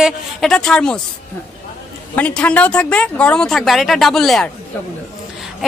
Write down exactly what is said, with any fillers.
এটা থার্মোস, মানে ঠান্ডাও থাকবে গরমও থাকবে, আর এটা ডাবল লেয়ার।